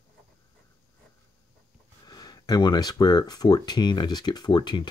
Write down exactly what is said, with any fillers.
And when I square fourteen, I just get fourteen